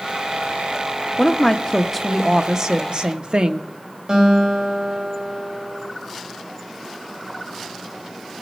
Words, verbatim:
One of my clerks from the office said the same thing.